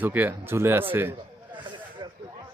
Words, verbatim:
ঢুকে ঝুলে আছে।